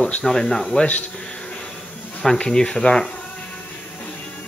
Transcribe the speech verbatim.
It's not in that list. Thanking you for that.